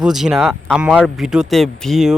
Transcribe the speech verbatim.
বুঝি না আমার ভিডিওতে ভিউ